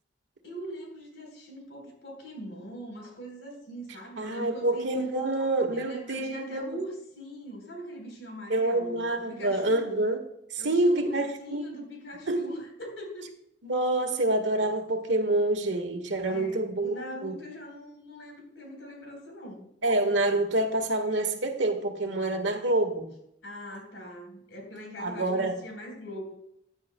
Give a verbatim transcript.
Eu lembro de ter assistido um pouco de Pokémon, umas coisas assim, sabe? Sem Ai, vocês. Pokémon, Eu meu lembro que tinha até um Deus, ursinho. Sabe aquele bichinho eu amarelo do amava. Pikachu? Aham. Eu Sim, tinha o um ursinho Pikachu. do Pikachu. Nossa, eu adorava Pokémon, gente, era muito O bom. Naruto eu já não, não lembro, não tenho muita lembrança, não. É, o Naruto é passava no S B T, o Pokémon era na Globo. Ah, tá. É porque lá em casa eu acho que Agora, assistia mais Globo.